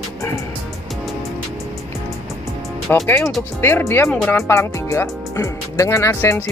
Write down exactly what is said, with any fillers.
Oke, untuk setir dia menggunakan palang tiga dengan aksensi